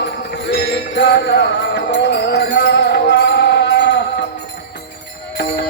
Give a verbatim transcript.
Vitthal